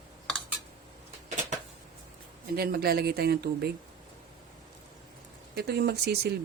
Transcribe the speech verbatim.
And then maglalagay tayo ng tubig. Ito yung magsisilbi